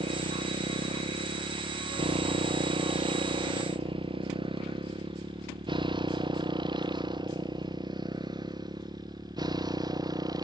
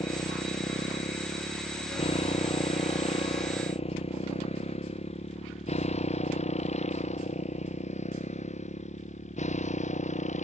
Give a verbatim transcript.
(no speech)